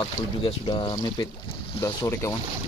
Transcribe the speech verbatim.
Waktu juga sudah mepet, sudah sore kawan.